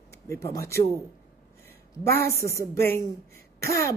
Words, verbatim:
Me pa macho. Basa sa bem. Ka